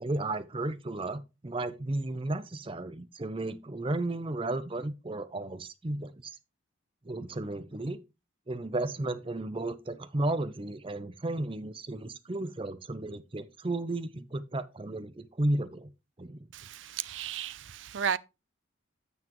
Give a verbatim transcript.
A I curricula might be necessary to make learning relevant for all students. Ultimately, investment in both technology and training seems crucial to make it truly equita- I mean, equitable. Right.